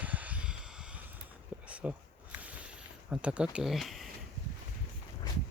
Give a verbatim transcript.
그래서 안타깝게